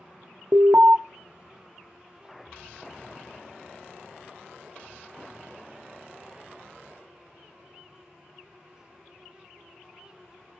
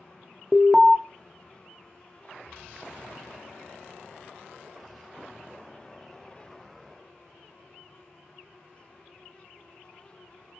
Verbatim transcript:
(no speech)